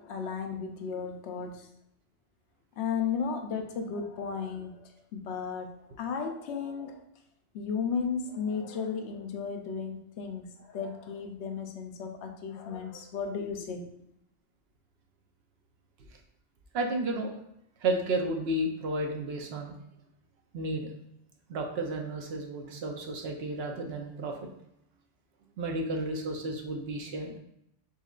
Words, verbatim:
aligned with your thoughts. And you know, that's a good point. But I think humans naturally enjoy doing things that give them a sense of achievements. What do you say? I think you know healthcare would be providing based on need. Doctors and nurses would serve society rather than profit. Medical resources would be shared.